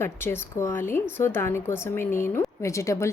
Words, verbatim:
Cut చేసుకోవాలి. So దానికోసమే నేను వెజిటబుల్